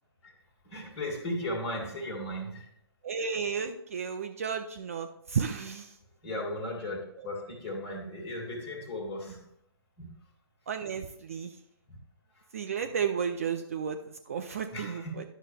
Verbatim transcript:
Please speak your mind. Say your mind. Hey, okay, we judge not. Yeah, we will not judge, but speak your mind. It- It's between two of us. Honestly, see, let everybody just do what is comfortable for